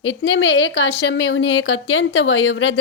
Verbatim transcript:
इतने में एक आश्रम में उन्हें एक अत्यंत वयोवृद्ध